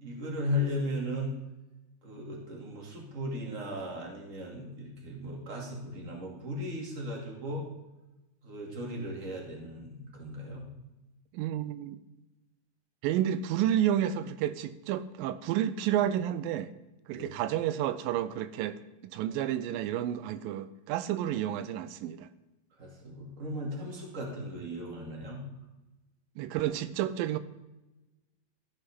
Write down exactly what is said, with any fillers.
이거를 하려면은 그 어떤 뭐 숯불이나 아니면 이렇게 뭐 가스불이나 뭐 불이 있어가지고 그 조리를 해야 되는 건가요? 음, 개인들이 불을 이용해서 그렇게 직접, 아, 불이 필요하긴 한데, 그렇게 예. 가정에서처럼 그렇게 전자레인지나 이런, 거- 아니, 그, 가스불을 이용하진 않습니다. 가스불. 그러면 참숯 같은 거 이용하나요? 네, 그런 직접적인